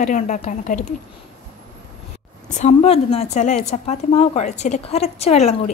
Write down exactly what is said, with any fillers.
കറി ഉണ്ടാക്കാമെന്ന് കരുതി. സംഭവം എന്തെന്ന് വെച്ചാൽ ചപ്പാത്തി മാവ് കുഴച്ചിൽ കുറച്ച് വെള്ളം കൂടി